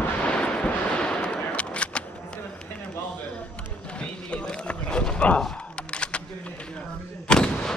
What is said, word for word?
Ah.